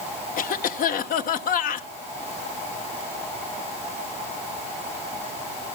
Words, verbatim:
(no speech)